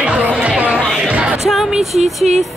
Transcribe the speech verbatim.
Ciao amici,